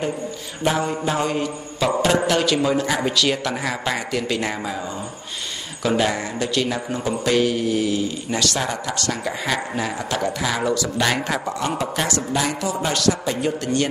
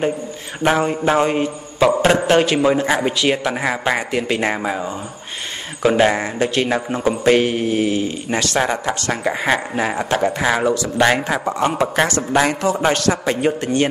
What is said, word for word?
đôi đôi bọc rất tới chỉ mới nó áp bị chia tận hai ba tiền bị nào mà còn đà đôi khi nó không công ty na Saratha sang cả hạ na Atthakatha lộ sầm đánh thay bỏ ông bậc cá sầm đánh thôi đôi sắp phải nhốt tự nhiên